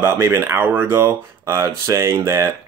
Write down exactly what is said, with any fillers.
about maybe an hour ago, uh, saying that